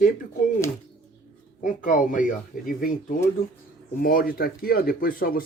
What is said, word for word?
sempre com, com calma aí, ó. Ele vem todo, o molde tá aqui, ó, depois só você